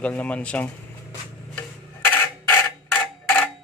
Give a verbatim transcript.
Tagal naman siyang